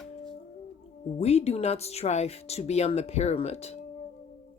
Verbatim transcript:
We do not strive to be on the pyramid.